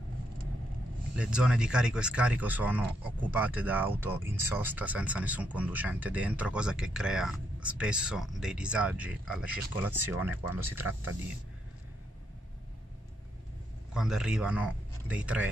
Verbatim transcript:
Le zone di carico e scarico sono occupate da auto in sosta senza nessun conducente dentro, cosa che crea spesso dei disagi alla circolazione quando si tratta di quando arrivano dei treni